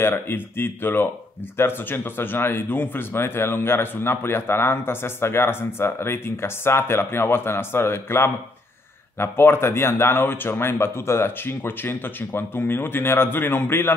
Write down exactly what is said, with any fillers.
per il titolo, il terzo centro stagionale di Dumfries, permette di allungare sul Napoli-Atalanta, sesta gara senza reti incassate, la prima volta nella storia del club. La porta di Handanovic ormai imbattuta da cinquecentocinquantuno minuti. I nerazzurri non brillano